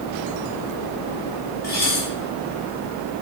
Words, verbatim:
(no speech)